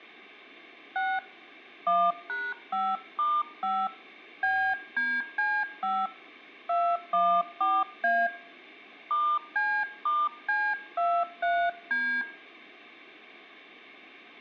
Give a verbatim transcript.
(no speech)